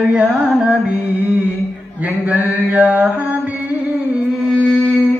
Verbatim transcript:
யா நபி எங்கள் யா ஹபீப்